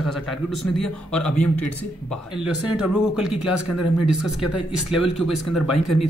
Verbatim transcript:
खासा टारगेट उसने दिया और अभी हम ट्रेड से बाहर। लेसन टर्बो को कल की क्लास के अंदर हमने डिस्कस किया था, इस लेवल के ऊपर इसके अंदर बाइंग करनी